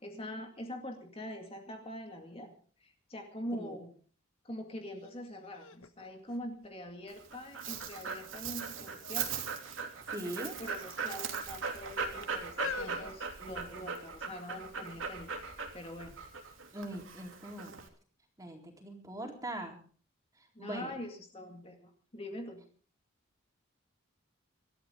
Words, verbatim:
esa, esa puertica de esa etapa de la vida, ya Sí, como, como queriéndose cerrar, está ahí como entreabierta, entreabierta en el potencial, sí, por eso es que hablan tanto de ello y por eso todos lo, lo alcanzaron a nivel, pero bueno, uy, eso, la gente que le importa. Bueno. ay, eso está un tema, dime tú.